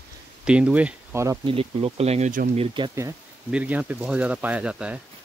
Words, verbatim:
तेंदुए और अपनी लोकल लैंग्वेज जो हम मिर्ग कहते हैं, मिर्ग यहाँ पे बहुत ज़्यादा पाया जाता है।